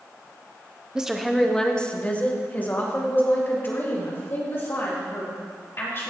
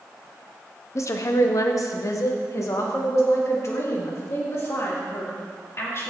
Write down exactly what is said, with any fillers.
Mister Henry Lennox's visit, his offer, was like a dream, a thing beside her actual